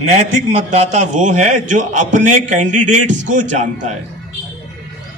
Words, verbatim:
नैतिक मतदाता वो है जो अपने कैंडिडेट्स को जानता है।